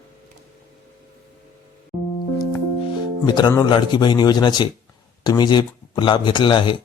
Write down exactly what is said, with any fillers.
मित्रांनो, लाडकी बहीण योजनेचे तुम्ही जे लाभ घेतलेला आहे